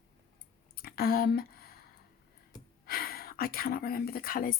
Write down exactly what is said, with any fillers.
Um, I cannot remember the colours